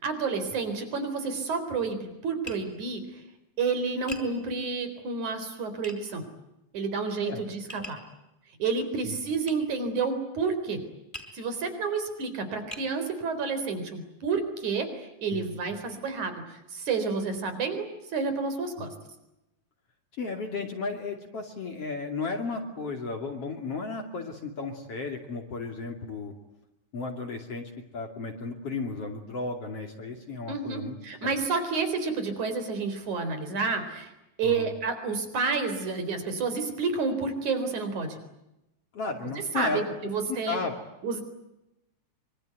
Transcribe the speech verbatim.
Adolescente, quando você só proíbe por proibir, ele não cumpre com a sua proibição. Ele dá um jeito de Certo. escapar. Ele Sim. precisa entender o porquê. Se você não explica para a criança e para o adolescente o porquê, ele Uhum. vai fazer o errado. Seja você sabendo, seja pelas suas costas. Sim, é evidente, mas é tipo assim, é, não era uma coisa, vam- vam- não era uma coisa assim tão séria como, por exemplo, um adolescente que está cometendo crime usando droga, né? Isso aí sim é uma coisa Uhum. muito Mas séria. só que esse tipo de coisa, se a gente for analisar, eh, Aham. a- os pais eh, e as pessoas explicam o porquê você não pode. Claro, Você não, sabe é, que você. exato. Os,